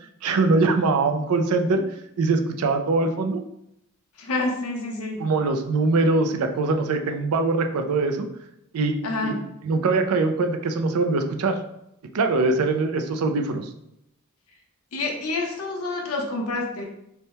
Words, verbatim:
que uno llamaba a un call center y se escuchaba todo al fondo, Ah, sí, sí, sí. como los números y la cosa, no sé, tengo un vago recuerdo de eso, y, Ajá. y nunca había caído en cuenta que eso no se volvió a escuchar. Y claro, debe ser en estos audífonos. ¿Y, y estos dónde los compraste?